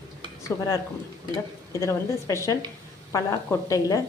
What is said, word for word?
சூப்பராக இருக்கும். இந்த இதில் வந்து ஸ்பெஷல் பலா கொட்டையில்